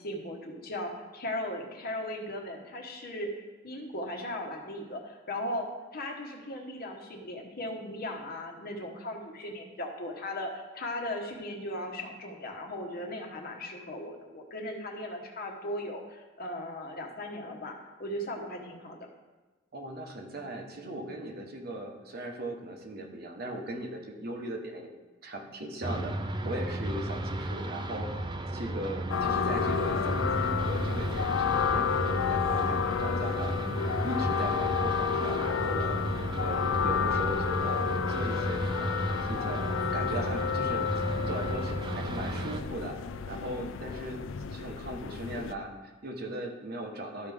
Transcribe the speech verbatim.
性博主叫 Caroline，Caroline Girvan，她是英国还是爱尔兰的一个，然后她就是偏力量训练、偏无氧啊那种抗阻训练比较多，她的她的训练就要上重量，然后我觉得那个还蛮适合我的，我跟着她练了差不多有呃两三年了吧，我觉得效果还挺好的。哦，那很赞。其实我跟你的这个虽然说可能性别不一样，但是我跟你的这个忧虑的点也差不挺像的。我也是一个小基数，然后这个其实在这个增肌和这个减脂的过程中，大家一直在往后上，然后呃有的时候觉得做一些是在感觉还就是做完之后还是蛮舒服的，然后但是这种抗阻训练吧，又觉得没有找到一个